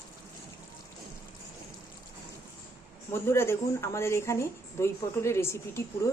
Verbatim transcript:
বন্ধুরা দেখুন আমাদের এখানে দই পটলের রেসিপিটি পুরো